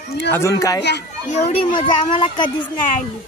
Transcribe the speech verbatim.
अजून काय? एवढी मजा आम्हाला कधीच नाही आली.